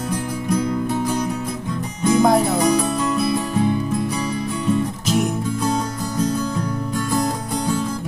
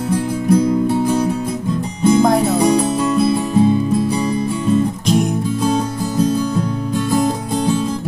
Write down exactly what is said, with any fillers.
E minor, G,